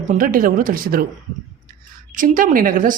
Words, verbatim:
ಪುಂಡರೆಡ್ಡಿರವರು ತಿಳಿಸಿದರು. ಚಿಂತಾಮಣಿ ನಗರದ